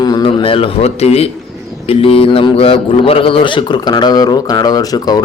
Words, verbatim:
ಮುಂದೆ ಮೇಲೆ ಹೋಗ್ತೀವಿ. ಇಲ್ಲಿ ನಮ್ಗೆ ಗುಲ್ಬರ್ಗದವ್ರು ಸಿಕ್ಕರು, ಕನ್ನಡದವರು ಕನ್ನಡದವ್ರು ಸಿಕ್ಕ ಅವ್ರು